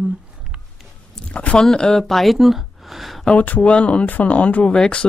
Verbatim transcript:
von äh, beiden Autoren und von Andrew Wax